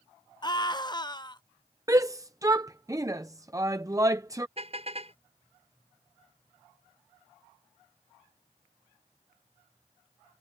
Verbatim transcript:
Ah! Mister Penis, I'd like to...